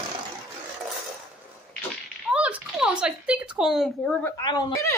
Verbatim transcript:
Oh, it's close. I think it's Kuala Lumpur, but I don't know.